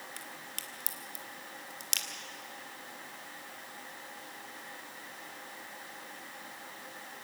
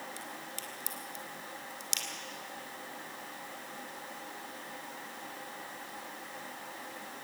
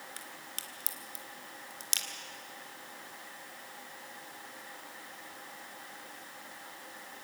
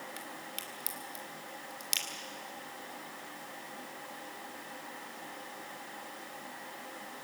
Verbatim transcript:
(no speech)